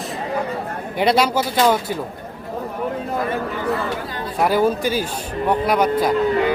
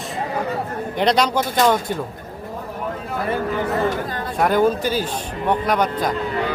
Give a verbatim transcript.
এটা দাম কত চাওয়া হচ্ছিল? সাড়ে উনত্রিশ। বকনা বাচ্চা।